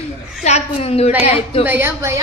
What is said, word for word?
ಸಾಕು, ನಂದು ಊಟ ಆಯ್ತು. ಭಯ ಭಯ